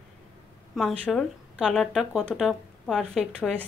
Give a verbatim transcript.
মাংসর কালারটা কতটা পারফেক্ট হয়েছে।